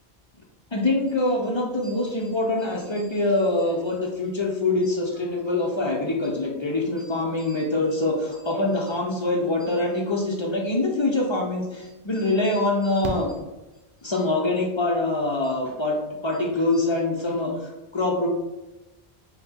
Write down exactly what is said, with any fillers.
I think uh, one of the most important aspect uh, for the future food is sustainable of agriculture. Like traditional farming methods uh, often the harm soil, water, and ecosystem. Like in the future, farming will rely on uh, some organic part, uh, part, particles and some uh, crop